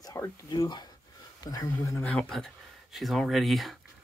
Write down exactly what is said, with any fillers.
It's hard to do when they're moving about, but she's already